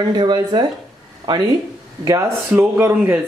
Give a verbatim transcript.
ठेवायचं आहे आणि गॅस स्लो करून घ्यायचा.